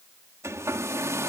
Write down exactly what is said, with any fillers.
(no speech)